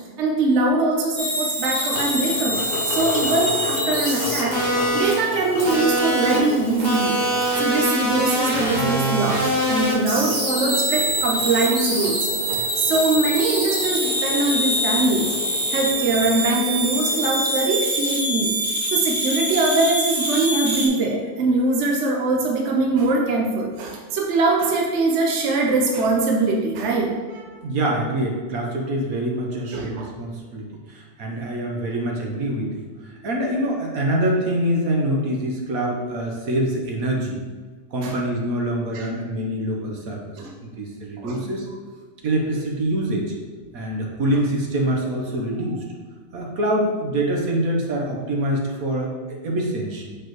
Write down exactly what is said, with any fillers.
and cloud also supports backup and recovery. So even after an attack, data can be restored very easily. So this reduces the business loss, and cloud follows strict compliance rules. So many industries depend on these standards. Healthcare and banking use clouds very safely. So security awareness is growing everywhere, and users are also becoming more careful. So cloud safety is a shared responsibility, right? Yeah, I agree. Cloud safety is very much a shared responsibility, and I am very much agree with you. And uh, you know, another thing is I notice is cloud uh, saves energy. Companies no longer run many local servers. This reduces electricity usage, and cooling systems are also reduced. Uh, cloud data centers are optimized for e- efficiency.